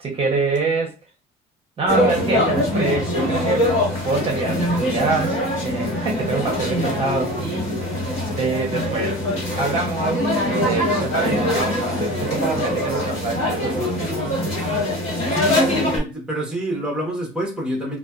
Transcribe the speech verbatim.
Si quieres... No, no, es que ya después puedo terminar ya gente que va a ser invitado después hablamos a pero sí, lo hablamos después porque yo también